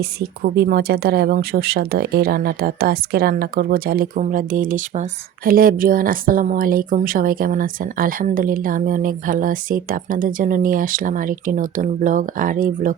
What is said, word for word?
AC খুবই মজাদার এবং সুস্বাদু এই রান্নাটা। তো আজকে রান্না করব জালি কুমড়া দিয়ে ইলিশ মাছ। হ্যালো এভরিওয়ান, আসসালামু আলাইকুম। সবাই কেমন আছেন? আলহামদুলিল্লাহ আমি অনেক ভালো আছি। তো আপনাদের জন্য নিয়ে আসলাম আরেকটি নতুন ব্লগ। আর এই ব্লগ